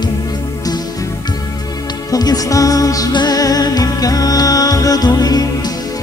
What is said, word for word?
Không biết xa duyên em càng gỡ tôi